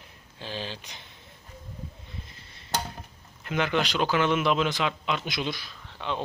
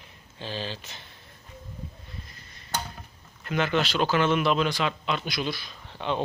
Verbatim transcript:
Evet. Hem de arkadaşlar o kanalın da abonesi artmış olur.